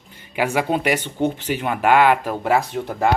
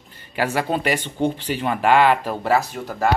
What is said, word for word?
Que às vezes acontece o corpo ser de uma data, o braço de outra data.